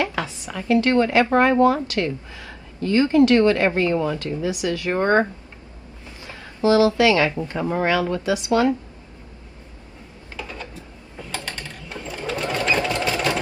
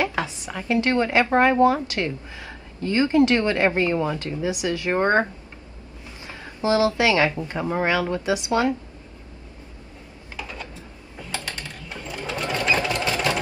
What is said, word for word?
Yes, I can do whatever I want to. You can do whatever you want to. This is your little thing. I can come around with this one.